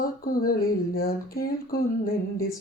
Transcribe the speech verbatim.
വാക്കുകളിൽ ഞാൻ കേൾക്കുന്നെൻ്റെ